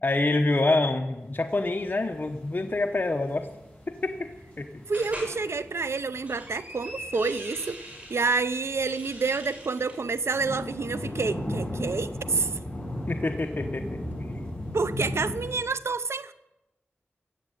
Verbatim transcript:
Aí ele viu, ah, um japonês, né? Vou, vou entregar pra ela, nossa. Fui eu que cheguei pra ele, eu lembro até como foi isso. E aí ele me deu, quando eu comecei a ler Love Hina, eu fiquei, que que é isso? Por que que as meninas estão sem